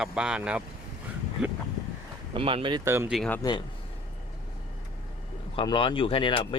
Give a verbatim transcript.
กลับบ้านนะครับน้ำมันไม่ได้เติมจริงครับเนี่ยความร้อนอยู่แค่นี้แหละ